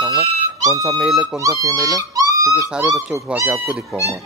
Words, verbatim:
दिखाऊंगा कौन सा मेल है कौन सा फीमेल है, ठीक है। सारे बच्चे उठवा के आपको दिखाऊंगा।